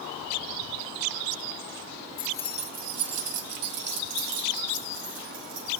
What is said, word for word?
(no speech)